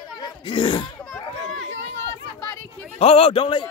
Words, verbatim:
Oh, oh, don't let